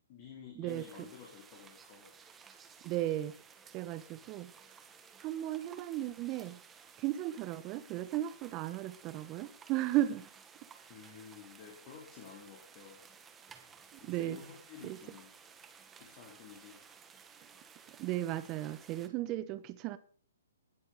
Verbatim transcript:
네, 그, 네. 그래가지고 한번 해봤는데 괜찮더라고요. 별로 생각보다 안 어렵더라고요. 음, 네, 그렇진 않은 것 같아요. 네, 재료 손질이 네, 좀 귀찮으신지. 네, 맞아요. 재료 손질이 좀 귀찮아.